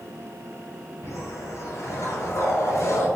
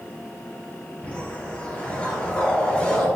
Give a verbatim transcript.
(no speech)